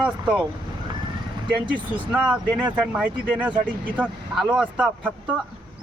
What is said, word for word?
असतो त्यांची सूचना देण्यासाठी माहिती देण्यासाठी इथं आलो असता फक्त